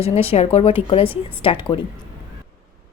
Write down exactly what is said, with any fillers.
সঙ্গে শেয়ার করবো ঠিক করেছি। স্টার্ট করি।